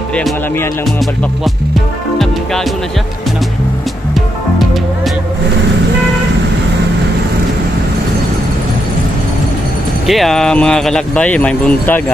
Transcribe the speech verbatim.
Kaya mga lamihan lang mga balbakwak. Naggago na siya. Ano? Okay, uh, mga kalakbay, may buntag.